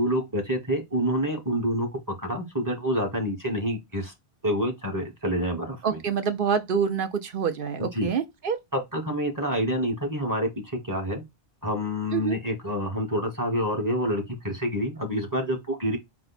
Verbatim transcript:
दो लोग बचे थे, उन्होंने उन दोनों को पकड़ा सो दैट वो ज़्यादा नीचे नहीं घिसते हुए चले चले जाएँ बर्फ में। ओके, मतलब बहुत दूर ना कुछ हो जाए। जी, ओके, फिर? तब तक हमें इतना आइडिया नहीं था कि हमारे पीछे क्या है। हुँ, हमने हुँ। एक अ, हम थोड़ा-सा आगे और गए, वो लड़की फिर से गिरी। अब इस बार जब वो गिरी